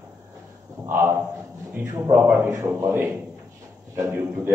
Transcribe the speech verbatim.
আর কিছু property show করে এটা ডিউ টু